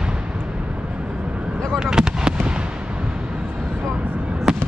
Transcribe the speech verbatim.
แล้วก็